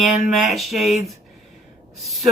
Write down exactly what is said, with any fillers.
and matte shades. So